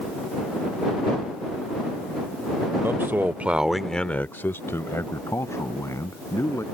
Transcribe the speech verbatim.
Subsoil plowing annexes to agricultural land newly